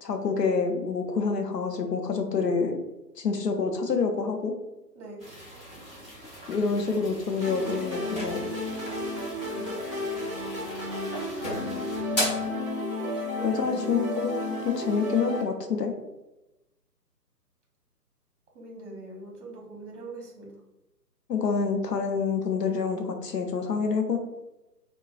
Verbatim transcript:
자국의 뭐 고향에 가가지고 가족들을 진취적으로 찾으려고 하고 네. 이런 식으로 전개하고 여자 친구도 재밌긴 할 것 같은데 고민되네요. 뭐 좀 더 고민을 해보겠습니다. 이거는 다른 분들이랑도 같이 좀 상의를 해보